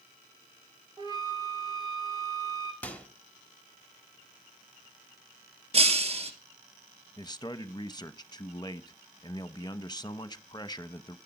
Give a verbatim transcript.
They started research too late, and they'll be under so much pressure that the